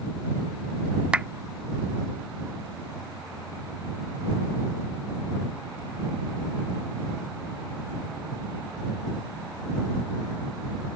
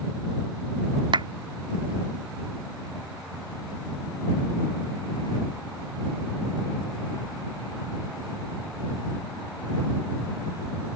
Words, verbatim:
(no speech)